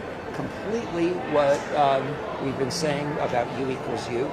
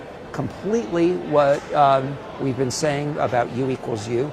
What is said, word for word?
completely what um, we've been saying about U equals U.